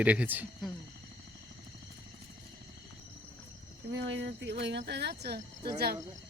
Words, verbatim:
রেখেছি। তুমি ওই ওই মাথায় যাচ্ছ তো যাও।